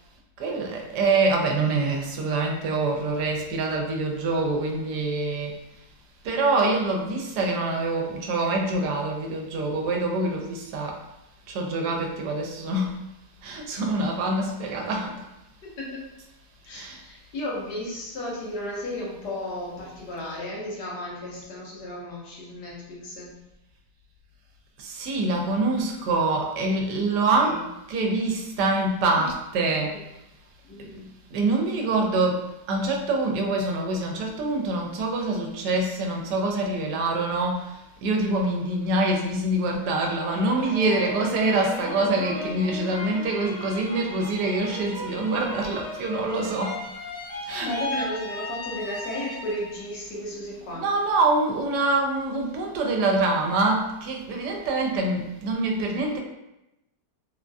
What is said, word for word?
Quelle, eh, vabbè, non è assolutamente horror, è ispirata al videogioco, quindi... Però io l'ho vista che non avevo, non ci avevo mai giocato al videogioco, poi dopo che l'ho vista ci ho giocato e tipo adesso sono, sono una fan sfegatata. Io ho visto, ti dirò, una serie un po' particolare che si chiama Manifest, non so se la conosci su Netflix. Sì, la conosco e l'ho anche vista in parte e non mi ricordo a un certo punto, io poi sono così, a un certo punto non so cosa successe, non so cosa rivelarono, io tipo mi indignai e smisi di guardarla, ma non mi chiedere cos'era sta cosa che, che mi fece talmente così, così nervosire che io scelsi di non guardarla più, non lo so. Ma io credo che abbiano fatto della serie con i registi, queste cose qua. No, no, un, una- un punto della trama che evidentemente non mi è per niente